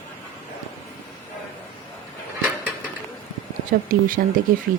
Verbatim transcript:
সব টিউশন থেকে ফিরে